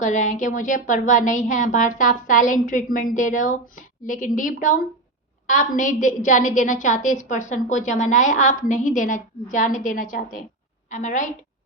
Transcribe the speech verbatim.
कर रहे हैं कि मुझे परवाह नहीं है, बाहर से आप साइलेंट ट्रीटमेंट दे रहे हो, लेकिन डीप डाउन आप नहीं दे, जाने देना चाहते इस पर्सन को। जमानाए आप नहीं देना जाने देना चाहते। एम आई राइट?